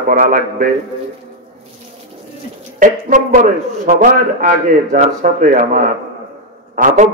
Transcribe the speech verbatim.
করা লাগবে। এক নম্বরে সবার আগে যার সাথে আমার আদব